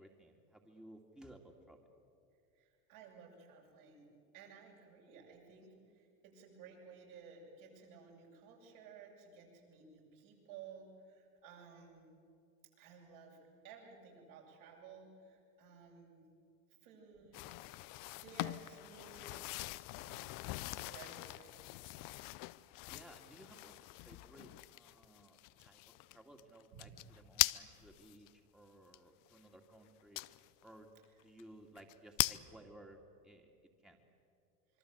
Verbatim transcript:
everything. How do you feel about traveling? I love traveling, and I agree. I think it's a great way to get to know a new culture, to get to meet new people. Um, I love everything about travel. Um, food, dances, Yeah, do you have a favorite uh, type of travel? You know, like to the mountains, to the beach, or to another country, or do you like just take whatever it, it can?